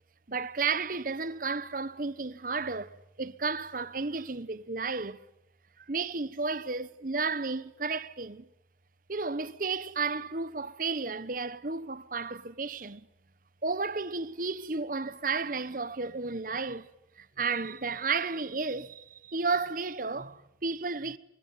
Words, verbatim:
But clarity doesn't come from thinking harder, it comes from engaging with life, making choices, learning, correcting. You know, mistakes aren't proof of failure, they are proof of participation. Overthinking keeps you on the sidelines of your own life. And the irony is, years later, people